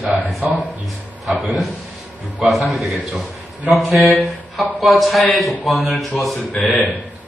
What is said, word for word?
자 해서 이 답은 육과 삼이 되겠죠. 이렇게 합과 차의 조건을 주었을 때